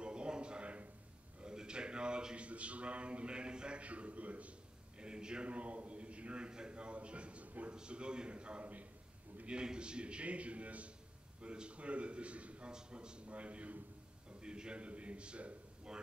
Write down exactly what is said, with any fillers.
For a long time, uh, the technologies that surround the manufacture of goods, and in general, the engineering technologies that support the civilian economy. We're beginning to see a change in this, but it's clear that this is a consequence, in my view, of the agenda being set largely